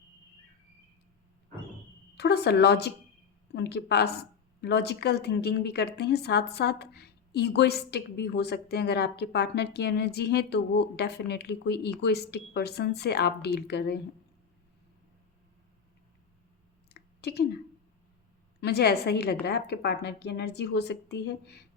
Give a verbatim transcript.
थोड़ा-सा लॉजिक उनके पास logical thinking भी करते हैं, साथ-साथ ईगोइस्टिक भी हो सकते हैं। अगर आपके पार्टनर की एनर्जी है तो वो डेफिनेटली कोई ईगोइस्टिक पर्सन से आप डील कर रहे हैं, ठीक है ना। मुझे ऐसा ही लग रहा है, आपके पार्टनर की एनर्जी हो सकती है